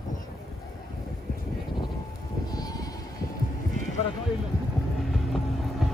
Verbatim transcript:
Maar dat kan je nog.